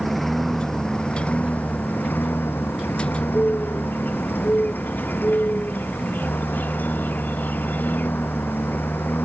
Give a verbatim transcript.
(no speech)